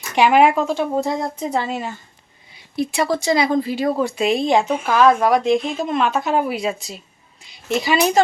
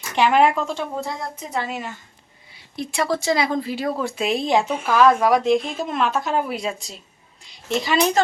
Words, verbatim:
ক্যামেরায় কতটা বোঝা যাচ্ছে জানি না, ইচ্ছা করছে না এখন ভিডিও করতে, এই এত কাজ বাবা, দেখেই তো আমার মাথা খারাপ হয়ে যাচ্ছে। এখানেই তো